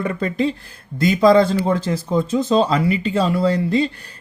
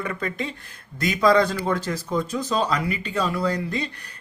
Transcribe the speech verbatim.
పెట్టి దీపారాజన కూడా చేసుకోవచ్చు. సో అన్నిటికీ అనువైంది